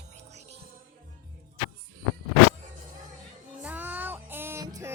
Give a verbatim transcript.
Now enter